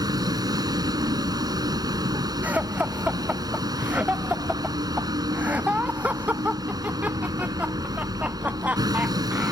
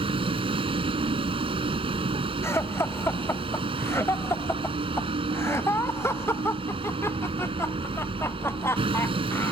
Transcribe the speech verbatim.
(no speech)